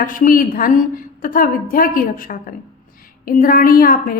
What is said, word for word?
लक्ष्मी, धन तथा विद्या की रक्षा करें। इंद्राणी, आप मेरे